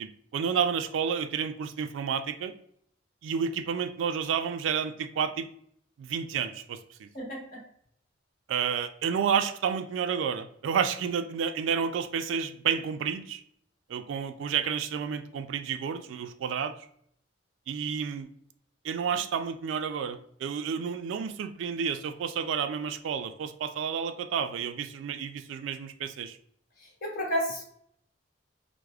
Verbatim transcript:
Tipo, quando eu andava na escola, eu tirei um curso de informática e o equipamento que nós usávamos era antiquado tipo vinte anos, se fosse preciso. Ah, eu não acho que está muito melhor agora. Eu acho que ainda, ainda, ainda eram aqueles P Cs bem compridos, eu com, com os ecrãs extremamente compridos e gordos, os quadrados, e eu não acho que está muito melhor agora. Eu, eu não, não me surpreendia se eu fosse agora à mesma escola, fosse para a sala de aula que eu estava e eu visse os, me- e visse os mesmos P Cs. Eu, por acaso,